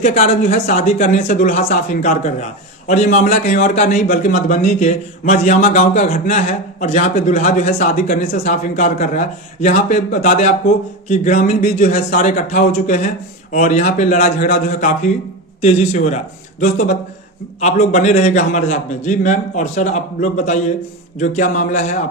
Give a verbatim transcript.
के कारण जो है शादी करने से दुल्हा साफ इनकार कर रहा है। और ये मामला कहीं और का नहीं बल्कि मधुबनी के मझियामा गांव का घटना है और जहां पे दुल्हा जो है शादी करने से साफ इनकार कर रहा है। यहाँ पे बता दें आपको कि ग्रामीण भी जो है सारे इकट्ठा हो चुके हैं और यहाँ पे लड़ाई झगड़ा जो है काफी तेजी से हो रहा है। दोस्तों बत, आप लोग बने रहेगा हमारे साथ में। जी मैम और सर आप लोग बताइए जो क्या मामला है आप